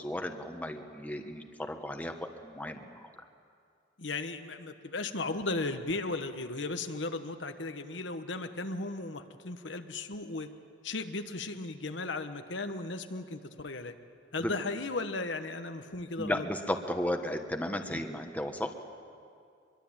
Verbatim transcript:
الثوار إن هم ي ي يتفرّجوا عليها في وقت معيّن من النهار. يعني ما ما بتبقاش معروضة لا للبيع ولا لغيره، هي بس مجرد متعة كده جميلة، وده مكانهم ومحطوطين في قلب السوق، وشيء بيضفي شيء من الجمال على المكان، والناس ممكن تتفرج عليه. هل ده بالض حقيقي والّا يعني أنا مفهومي كده لأ غلط؟ بالضبط، هو ت تمامًا زي ما أنت وصفت.